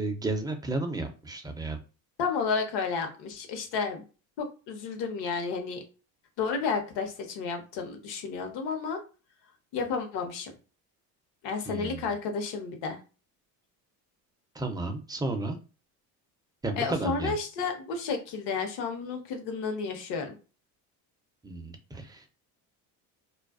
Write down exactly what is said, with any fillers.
e, gezme planı mı yapmışlar yani? Tam olarak öyle yapmış. İşte çok üzüldüm yani hani doğru bir arkadaş seçimi yaptığımı düşünüyordum ama yapamamışım. Yani senelik Hmm, arkadaşım bir de. tamam. Sonra ya bu E, kadar mı sonra yani? işte bu şekilde yani şu an bunun kırgınlığını yaşıyorum. Hmm.